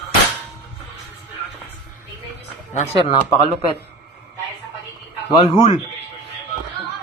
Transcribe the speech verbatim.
Yan sir, napakalupit. One hole.